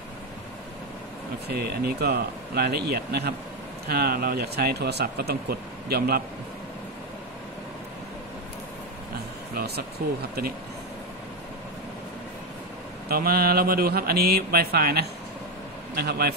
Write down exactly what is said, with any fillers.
โอเคอันนี้ก็รายละเอียดนะครับถ้าเราอยากใช้โทรศัพท์ก็ต้องกดยอมรับรอสักครู่ครับตัวนี้ต่อมาเรามาดูครับอันนี้ Wi-Fi นะนะครับ Wi-Fi